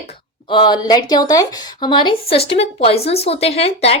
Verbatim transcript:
lead क्या होता है, हमारे सिस्टमिक पॉइजन्स होते हैं दैट